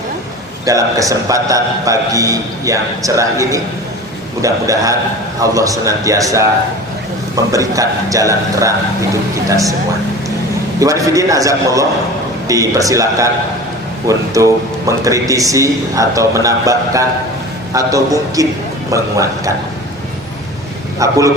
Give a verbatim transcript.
dalam kesempatan pagi yang cerah ini. Mudah-mudahan Allah senantiasa memberikan jalan terang untuk kita semua. Iwan Fidin azakumullah, dipersilakan untuk mengkritisi atau menambahkan atau mungkin menguatkan. Aku